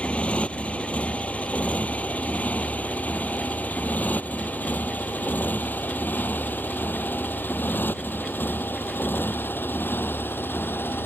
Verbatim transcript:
(no speech)